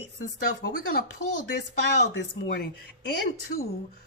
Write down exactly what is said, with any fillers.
and stuff, but we're gonna pull this file this morning into